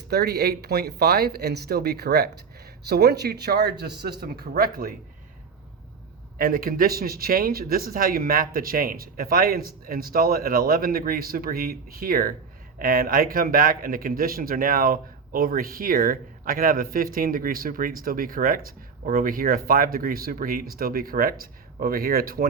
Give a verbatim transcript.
thirty-eight point five and still be correct. So once you charge the system correctly and the conditions change, this is how you map the change. If I ins install it at eleven degrees superheat here, and I come back and the conditions are now over here, I could have a fifteen degree superheat and still be correct, or over here a five degree superheat and still be correct, or over here a twenty